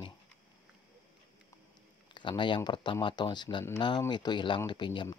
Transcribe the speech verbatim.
Karena yang pertama tahun sembilan puluh enam itu hilang dipinjam